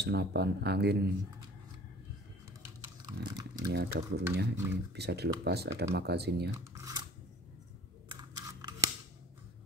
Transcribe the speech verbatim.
senapan angin. Nah, ini ada pelurunya, ini bisa dilepas, ada magazinnya.